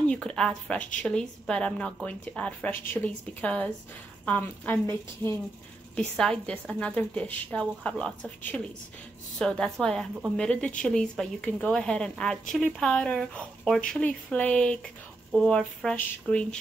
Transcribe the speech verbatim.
You could add fresh chilies, but I'm not going to add fresh chilies because um, I'm making beside this another dish that will have lots of chilies, so that's why I have omitted the chilies. But you can go ahead and add chili powder or chili flake or fresh green